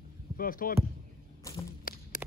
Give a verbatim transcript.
First time.